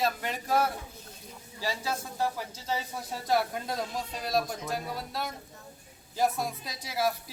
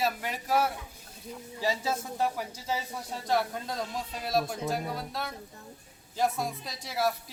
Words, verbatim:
आंबेडकर यांच्या सुद्धा पंचेचाळीस वर्षांच्या अखंड धम्मसेवेला पंचांग वंदन या संस्थेचे राष्ट्रीय